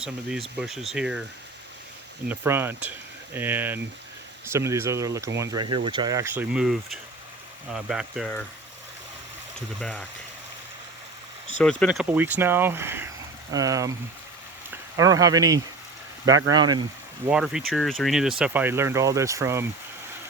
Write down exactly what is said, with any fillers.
Some of these bushes here in the front and some of these other looking ones right here, which I actually moved uh, back there to the back. So it's been a couple weeks now. Um, I don't have any background in water features or any of this stuff. I learned all this from